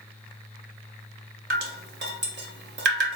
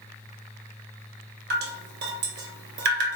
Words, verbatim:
(no speech)